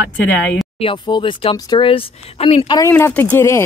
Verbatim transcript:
today. See how full this dumpster is? I mean, I don't even have to get in.